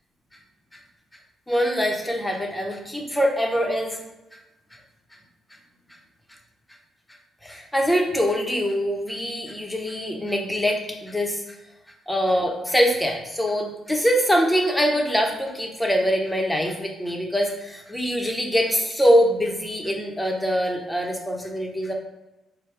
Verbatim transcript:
One lifestyle habit I would keep forever is, as I told you, we usually neglect this uh, self care. So, this is something I would love to keep forever in my life with me, because we usually get so busy in uh, the uh, responsibilities of